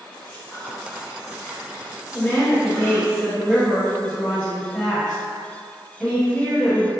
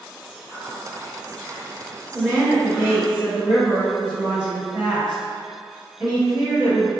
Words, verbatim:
The man at the gate said the river was rising fast, and he feared it would